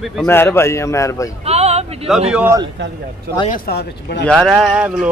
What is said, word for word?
मेहर भाई मेहर भाई love you all यार